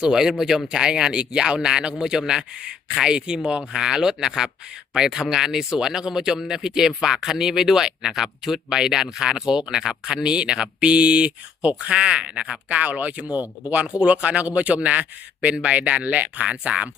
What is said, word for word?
สวยคุณผู้ชมใช้งานอีกยาวนานนะคุณผู้ชมนะใครที่มองหารถนะครับไปทำงานในสวนนะคุณผู้ชมนะพี่เจมฝากคันนี้ไว้ด้วยนะครับชุดใบดันคานโค้งนะครับคันนี้นะครับปีหกห้านะครับเก้าร้อยชั่วโมงอุปกรณ์คู่รถเขานะคุณผู้ชมนะเป็นใบดันและผานสาม